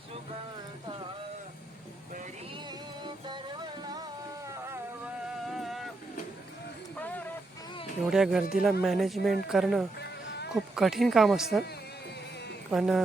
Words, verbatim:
सुगंधा मेरी एवढ्या गर्दीला मॅनेजमेंट करणं खूप कठीण काम असतं, पण